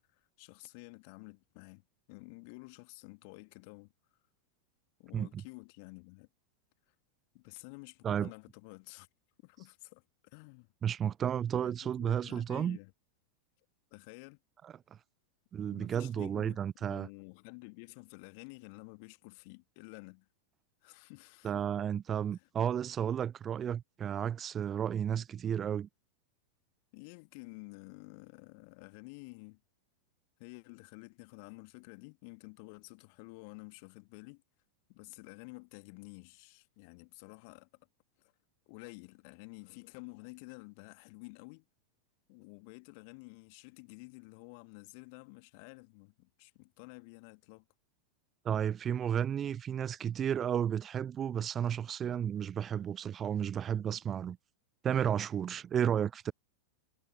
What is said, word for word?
شخصيا اتعاملت معاه. يعني بيقولوا شخص انطوائي كده و- م. وكيوت يعني بقى. بس انا مش طيب، مقتنع بطبيعته. مش مهتم بطبقة صوت بهاء سلطان؟ عادية. تخيل. مفيش بجد والله، نجم ده انت او حد بيفهم في الاغاني غير لما بيشكر فيه الا انا. ده انت اه لسه اقول لك رأيك عكس رأي ناس كتير قوي. يمكن آه، اغانيه هي اللي خلتني اخد عنه الفكرة دي. يمكن طبقة صوته حلوة وانا مش واخد بالي. بس الاغاني ما بتعجبنيش يعني بصراحة. قليل اغاني في كام اغنية كده البهاء حلوين قوي. وبقية الاغاني الشريط الجديد اللي هو منزله ده مش عارف، مش مقتنع بيه انا اطلاقا. طيب، في مغني في ناس كتير قوي بتحبه بس انا شخصيا مش بحبه بصراحة، او مش بحب اسمع له. تامر عاشور، ايه رأيك في